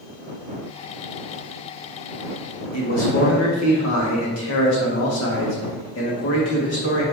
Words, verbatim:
It was four hundred feet high and terraced on all sides, and according to historic